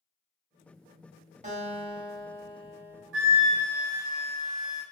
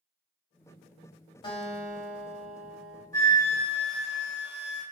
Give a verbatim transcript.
(no speech)